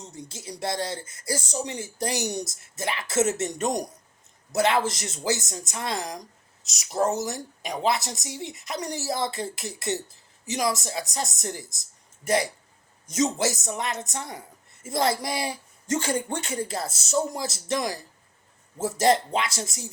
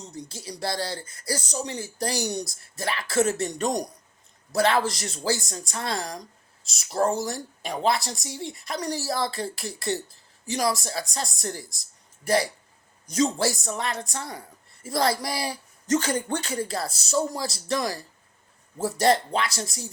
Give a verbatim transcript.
and getting better at it. It's so many things that I could have been doing, but I was just wasting time scrolling and watching T V. How many of y'all could, could, could you know what I'm saying, attest to this, that you waste a lot of time? You be like, man, you could we could have got so much done with that watching T V.